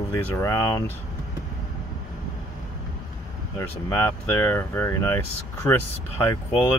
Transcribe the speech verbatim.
Move these around. There's a map there, very nice, crisp, high quality.